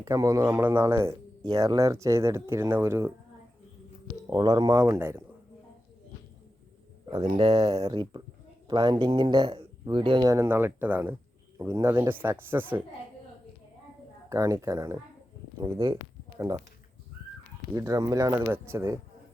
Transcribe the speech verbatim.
ക്കാൻ പോകുന്നത് നമ്മൾ നാളെ എയർ ലെയർ ചെയ്തെടുത്തിരുന്ന ഒരു ഒളർമാവ് ഉണ്ടായിരുന്നു. അതിൻ്റെ റീപ്ലാന്റിങ്ങിൻ്റെ വീഡിയോ ഞാൻ നാളെ ഇട്ടതാണ്. ഇന്ന് അതിൻ്റെ സക്സസ് കാണിക്കാനാണ്. ഇത് കണ്ടോ, ഈ ഡ്രമ്മിലാണ് അത് വെച്ചത്.